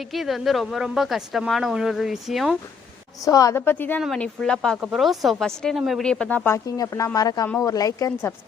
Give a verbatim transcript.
இது வந்து ரொம்ப ரொம்ப கஷ்டமான ஒரு விஷயம். ஸோ அதை பற்றி தான் நம்ம நீ ஃபுல்லாக பார்க்க போகிறோம். ஸோ ஃபஸ்ட்டே நம்ம வீடியோ இப்போ தான் பார்க்கிங்க அப்படின்னா மறக்காமல் ஒரு லைக் அண்ட் சப்ஸ்கிரைப்